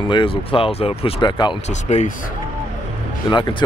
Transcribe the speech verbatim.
layers of clouds that'll push back out into space. Then I can tell